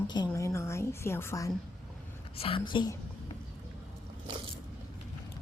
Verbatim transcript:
แข็งน้อยๆเสียวฟันสามสิ